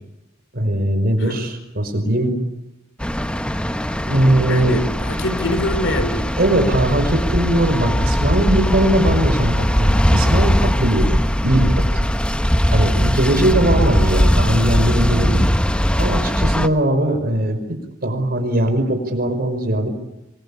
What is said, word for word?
نقدر bahsedeyim. Yani hak ettiğini görmeyen mi? Evet, ben hak ettiğini görüyorum. Bak, İsmail bir konuda bağlayacağım. İsmail hak ediyor. İyi. Evet, geleceğe de bağlanıyor. Ama açıkçası ben abi e, bir tık daha hani yerli topçulardan ziyade